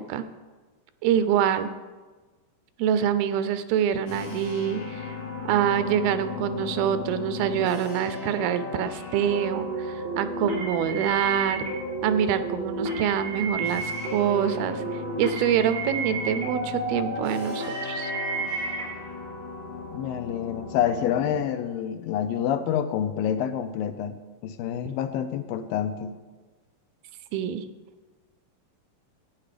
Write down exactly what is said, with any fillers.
Igual, los amigos estuvieron allí, ah, llegaron con nosotros, nos ayudaron a descargar el trasteo, a acomodar, a mirar cómo nos quedaban mejor las cosas y estuvieron pendientes mucho tiempo de nosotros. Me alegro. O sea, hicieron el- la ayuda, pero completa, completa. Eso es bastante importante. Sí,